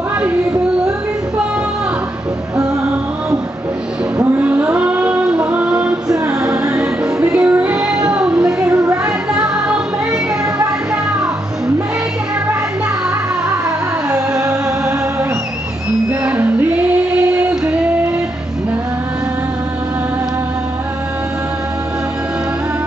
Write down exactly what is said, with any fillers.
What have you been looking for? Oh, for a long, long time. Make it real, make it right now, make it right now, make it right now. You gotta live it now.